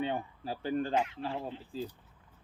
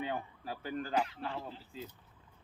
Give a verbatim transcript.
แนวนะเป็นระดับนะครับผมอีกที